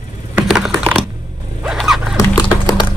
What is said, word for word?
(no speech)